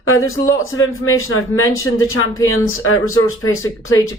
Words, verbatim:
Uh, there's lots of information. I've mentioned the Champions uh, resource page